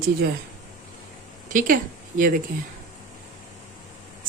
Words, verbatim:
चीज है, ठीक है। ये देखें